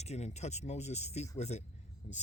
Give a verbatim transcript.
and touched Moses' feet with it.